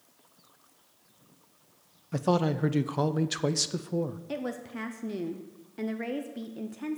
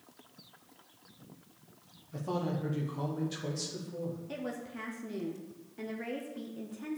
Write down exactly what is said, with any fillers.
I thought I heard you call me twice before. It was past noon, and the rays beat intensely.